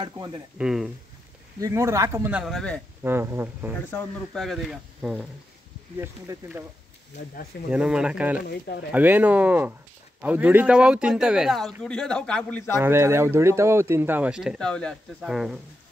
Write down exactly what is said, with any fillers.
ಮಾಡ್ಕೊಂಬಂದೇನೆ. ಈಗ ನೋಡ್ರಿ ಹಾಕೊಂಬಂದಲ್ಲ ರವೆ ಎರಡ್ ಸಾವಿರದ ನೂರು ರೂಪಾಯಿ ಆಗದ. ಈಗ ಎಷ್ಟು ಮೂಟೆ ತಿಂತಾವ ಏನೋ ಮಾಡಕ್ಕಾಗಲ್ಲ. ಅವೇನು ಅವು ದುಡಿತಾವ ಅವು ತಿಂತವೆ, ಅವು ದುಡಿಯೋದು ಅವಕ್ಕೆ ಆಗ್ಬಿಡ್ಲಿ. ಅದೇ ಅದೇ ಅವು ದುಡಿತಾವ ಅವು ತಿಂತಾವ ಅಷ್ಟೇ ಅಷ್ಟೇ ಸಾಕು.